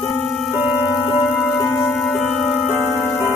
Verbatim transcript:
(no speech)